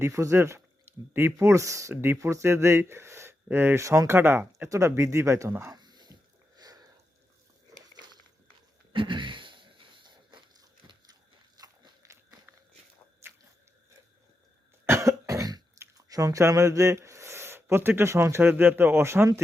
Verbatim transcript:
ডিফুজের divorce ডিফোর্সের যে সংখ্যাটা এতটা বৃদ্ধি পাইতো না। সংসার মানে যে প্রত্যেকটা সংসারে যে একটা অশান্তি